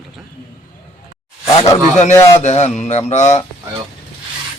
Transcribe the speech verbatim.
টাকার বিষয় নিয়ে দেখেন আমরা